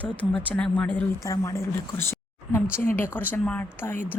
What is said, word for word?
ತುಂಬ ಚೆನ್ನಾಗಿ ಮಾಡಿದರು. ಈ ಥರ ಮಾಡಿದರು ಡೆಕೋರೇಷನ್. ನಮ್ಮ ಚಿನ್ನಿ ಡೆಕೋರೇಷನ್ ಮಾಡ್ತಾಯಿದ್ರು.